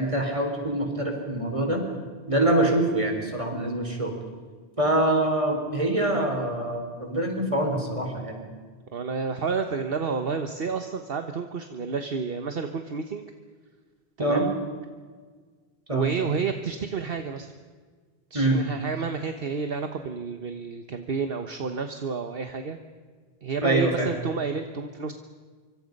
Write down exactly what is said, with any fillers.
أنت حاول تكون محترف في الموضوع ده، ده اللي أنا باشوفه يعني الصراحة بالنسبة للشغل، فهي ربنا يكون في عونها الصراحة يعني. انا يعني بحاول اتجنبها والله، بس هي اصلا ساعات بتنكش من اللا شيء. يعني مثلا يكون في ميتنج، تمام، اه وايه، تمام. وهي بتشتكي من حاجه مثلا، بتشتكي من امم. حاجه مهما كانت هي ايه، لها علاقه بال... بالكامبين او الشغل نفسه او اي حاجه. هي بقى ايه، ايوه مثلا فاهم. تقوم قايله، تقوم في نص